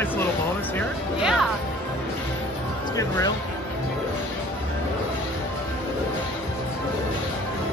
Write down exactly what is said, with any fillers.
Nice little bonus here. Yeah. It's getting real.